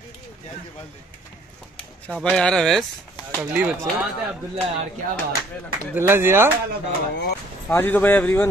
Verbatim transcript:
शाबाश यार अवैस, कबली बच्चे। अब्दुल्ला यार क्या बात है। अब्दुल्ला जी आप आज ही तो भाई एवरीवन